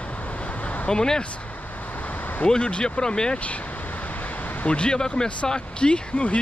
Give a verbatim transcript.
Vamos nessa? Hoje o dia promete. O dia vai começar aqui no Rio.